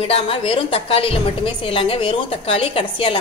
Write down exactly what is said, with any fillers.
விடாம வெறும் தக்காளியில மட்டுமே செய்யலாங்க. வெறும் தக்காளி கடைசியா